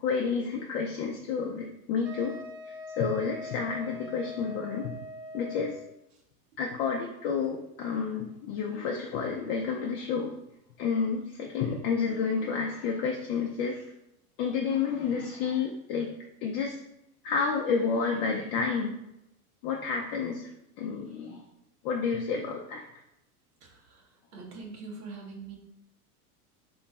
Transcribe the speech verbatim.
queries and questions to with me too. So let's start with the question one, which is according to um, you. First of all, welcome to the show. And second, I'm just going to ask you a question, which is entertainment industry like it just how evolved by the time. What happens and what do you say about that? Uh, thank you for having me.